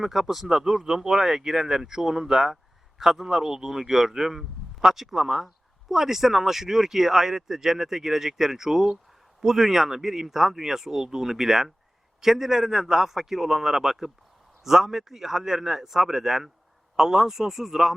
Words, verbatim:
Kapısında durdum. Oraya girenlerin çoğunun da kadınlar olduğunu gördüm. Açıklama. Bu hadisten anlaşılıyor ki ahirette cennete gireceklerin çoğu bu dünyanın bir imtihan dünyası olduğunu bilen, kendilerinden daha fakir olanlara bakıp zahmetli hallerine sabreden, Allah'ın sonsuz rahmeti